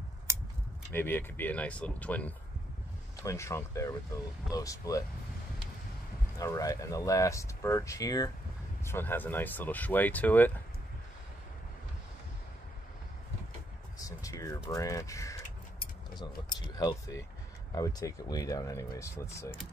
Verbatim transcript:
maybe it could be a nice little twin twin trunk there with the low split. All right, and the last birch here, this one has a nice little sway to it. This interior branch doesn't look too healthy. I would take it way down anyways. Let's see.